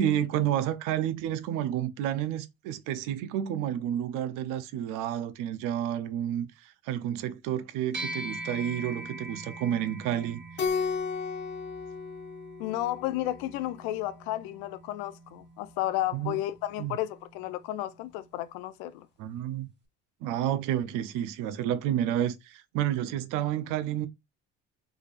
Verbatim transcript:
Y cuando vas a Cali, ¿tienes como algún plan en es- específico, como algún lugar de la ciudad, o tienes ya algún, algún sector que, que te gusta ir o lo que te gusta comer en Cali? No, pues mira que yo nunca he ido a Cali, no lo conozco. Hasta ahora voy a ir también por Mm. eso, porque no lo conozco, entonces para conocerlo. Ah, ah, ok, ok, sí, sí, va a ser la primera vez. Bueno, yo sí he estado en Cali